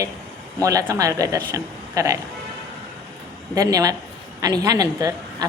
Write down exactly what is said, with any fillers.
मोलाचं मार्गदर्शन करायला. धन्यवाद. आणि ह्यानंतर